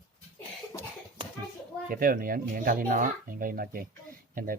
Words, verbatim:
kita nih yang yang kali no yang kali no aja yang dari